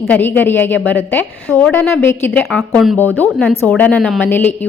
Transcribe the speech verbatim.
ಗರಿ ಗರಿಯಾಗಿ ಬರುತ್ತೆ. ಸೋಡಾನ ಬೇಕಿದ್ರೆ ಹಾಕ್ಕೊಳ್ಬೋದು. ನಾನು ಸೋಡಾನ ನಮ್ಮ ಮನೇಲಿ